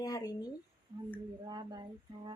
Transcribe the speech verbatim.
hari ini? Alhamdulillah baik, Kak.